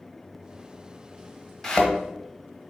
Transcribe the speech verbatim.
you.